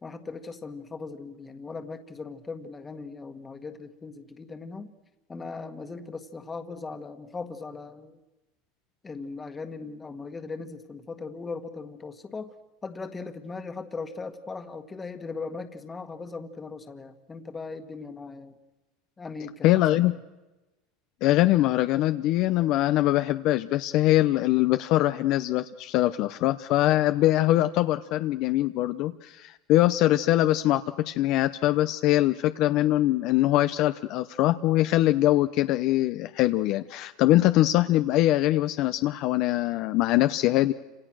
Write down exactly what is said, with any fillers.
انا حتى بقيتش اصلا حافظ ال- يعني ولا مركز ولا مهتم بالاغاني او المهرجانات اللي بتنزل جديده منهم. انا ما زلت بس حافظ على محافظ على الاغاني ال- او المهرجانات اللي هي نزلت في الفتره الاولى والفتره المتوسطه لحد دلوقتي، هي اللي في دماغي. وحتى لو اشتغلت في فرح او كده، هي دي اللي ببقى مركز معاها وحافظها ممكن ارقص عليها. انت بقى ايه الدنيا معايا؟ يعني كان هي احسن الأغاني حاجه. أغاني المهرجانات دي أنا ما أنا ما بحبهاش، بس هي ال- اللي بتفرح الناس دلوقتي بتشتغل في الأفراح، فهو يعتبر فن جميل برضه، بيوصل رسالة، بس ما أعتقدش إن هي هادفة. بس هي الفكرة منه إن إن هو يشتغل في الأفراح ويخلي الجو كده إيه حلو يعني. طب أنت تنصحني بأي أغاني مثلا أسمعها وأنا مع نفسي هادي؟